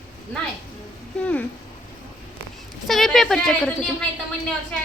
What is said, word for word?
नाही. हम्म सगळे पेपर चेक करत होते.